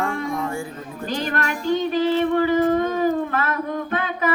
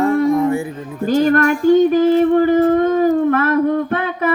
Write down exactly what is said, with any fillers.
దేవాతి దేవుడు మహుపక